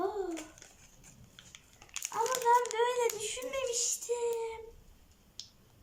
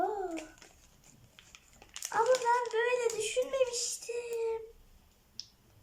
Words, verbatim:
Oh. Ama ben böyle düşünmemiştim.